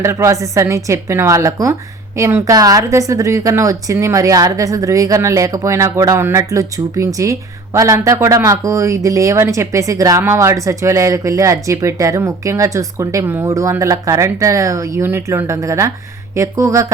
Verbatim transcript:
Tender process అని చెప్పిన వాళ్ళకు ఇంకా ఆరు దశల ధృవీకరణ వచ్చింది, మరి ఆరు దశల ధృవీకరణ లేకపోయినా కూడా ఉన్నట్లు చూపించి వాళ్ళంతా కూడా మాకు ఇది లేవని చెప్పేసి గ్రామ వార్డు సచివాలయాలకు వెళ్ళి అర్జీ పెట్టారు. ముఖ్యంగా చూసుకుంటే మూడు వందల కరెంట్ యూనిట్లు ఉంటుంది కదా, ఎక్కువగా